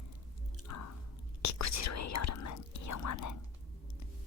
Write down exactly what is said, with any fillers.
어, 기쿠지로의 여름은 이 영화는